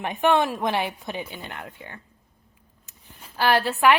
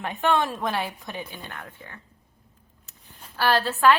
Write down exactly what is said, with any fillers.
my phone when I put it in and out of here. Uh, the side